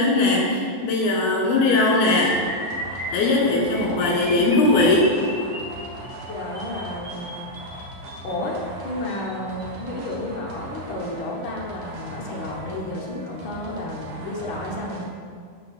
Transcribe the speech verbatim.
Nè, bây giờ muốn đi đâu nè? Để giới thiệu cho một vài địa điểm thú vị. Giờ là... Ủa, nhưng mà ví dụ như họ từ chỗ tao là ở Sài Gòn đi rồi xuống Cần Thơ là đi xe đò hay sao?